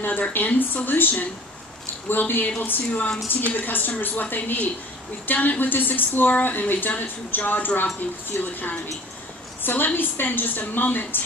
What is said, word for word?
Another end solution will be able to, um, to give the customers what they need. We've done it with this Explorer, and we've done it through jaw-dropping fuel economy. So let me spend just a moment